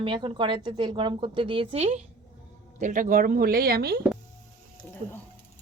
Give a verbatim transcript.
আমি এখন কড়াইতে তেল গরম করতে দিয়েছি। তেলটা গরম হলেই আমি